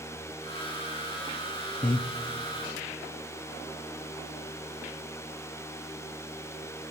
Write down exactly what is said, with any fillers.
Hmm?